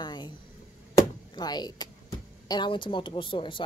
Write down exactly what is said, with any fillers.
Like, and I went to multiple stores. So